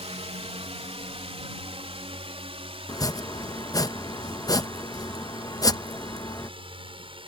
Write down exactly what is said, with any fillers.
(no speech)